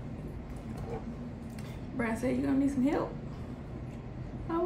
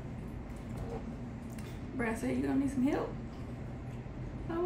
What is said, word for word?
Brad said you're gonna need some help.